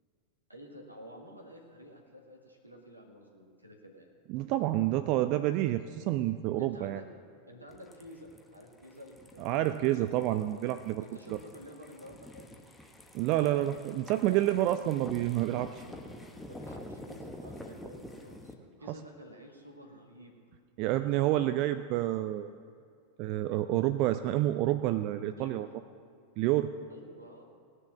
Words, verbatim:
اي ت... او عموما اي فريق هتلاقي فيه تشكيله فيها مظلوم كده كده يعني. ده طبعا ده ط- ده بديهي خصوصا في انت اوروبا يعني. مثلا انت عندك كيزا، عارف كيزا ال- عارف كيزا طبعا لما بيلعب في ليفربول دلوقتي. شفته في الليفر الفتره اللي فاتت. لا لا لا من ساعه ما جه الليفر اصلا ما, بي... ما بيلعبش. كيزا حصل. ده كان لعيب سوبر رهيب. يا ابني هو اللي جايب آه، آه، اوروبا اسمها ايه اوروبا لايطاليا والله. اليورو. اوروبا اه.